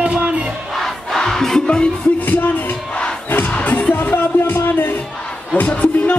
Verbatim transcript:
money. It's the money fiction. It's the money. What's up to me now?